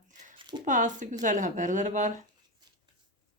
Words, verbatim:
Bu bazı güzel haberler var.